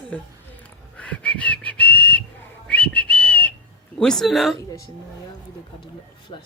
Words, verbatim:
Whistle now.